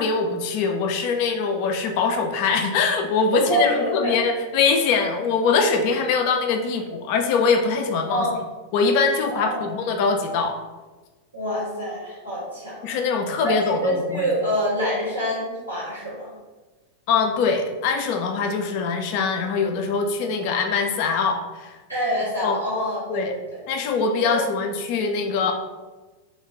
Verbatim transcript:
别我不去，我是那种我是保守派，我不去那种特别危险，我我的水平还没有到那个地步，而且我也不太喜欢冒险，我一般就滑普通的高级道，哇塞，好强！就是那种特别陡的我不会。呃蓝山滑是吗？嗯，对，安省的话就是蓝山，然后有的时候去那个 M S L，哎，三哦，对对，对对，但是我比较喜欢去那个